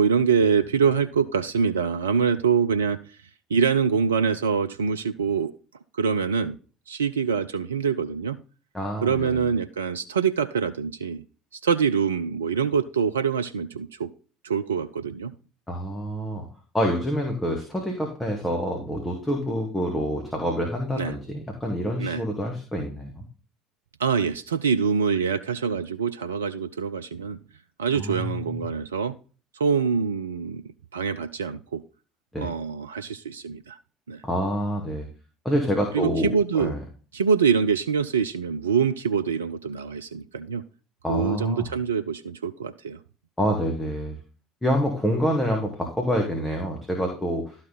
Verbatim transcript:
뭐 이런 게 필요할 것 같습니다. 아무래도 그냥 일하는 공간에서 주무시고 그러면은 쉬기가 좀 힘들거든요. 아 그러면은 네네네. 약간 스터디 카페라든지 스터디 룸 뭐 이런 것도 활용하시면 좀 좋 좋을 것 같거든요. 아. 아 요즘에는 그 스터디 카페에서 뭐 노트북으로 작업을 네. 한다든지 약간 이런 네. 식으로도 할 수가 있나요? 아 예. 스터디 룸을 예약하셔 가지고 잡아 가지고 들어가시면 아주 조용한 아. 공간에서 소음 방해받지 않고 네. 어 하실 수 있습니다. 네. 아 네. 사실 제가 그리고 또 키보드 예. 키보드 이런 게 신경 쓰이시면 무음 키보드 이런 것도 나와 있으니깐요. 그 점도 아. 참조해 보시면 좋을 것 같아요. 아 네네. 이게 한번 공간을 한번 바꿔 봐야겠네요. 제가 또